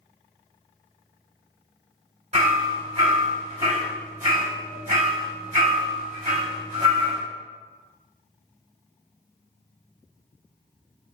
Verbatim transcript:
(no speech)